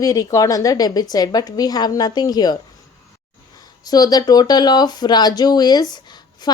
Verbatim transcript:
we record on the debit side, but we have nothing here. So the total of Raju is